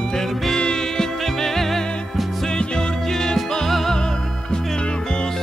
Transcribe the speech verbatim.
Permíteme, Señor, llevar el gozo